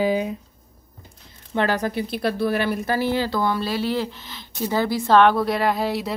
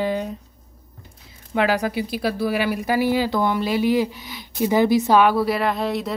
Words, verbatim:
बड़ा सा, क्योंकि कद्दू वगैरह मिलता नहीं है तो हम ले लिए। इधर भी साग वगैरह है, इधर